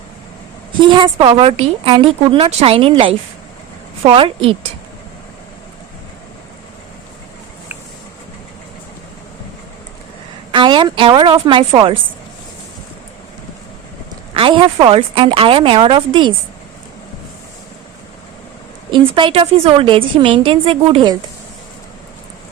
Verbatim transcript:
He has poverty and he could not shine in life for it. I am aware of my faults. I have faults and I am aware of these. In spite of his old age, he maintains a good health.